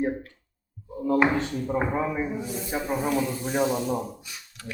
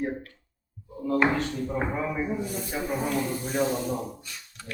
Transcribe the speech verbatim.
Як аналогічні програми, ця програма дозволяла нам